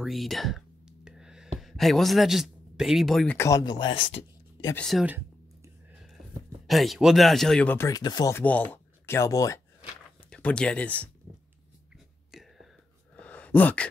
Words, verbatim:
Read. Hey, wasn't that just Baby Boy we caught in the last episode? Hey, what did I tell you about breaking the fourth wall, cowboy? But yeah, it is. Look,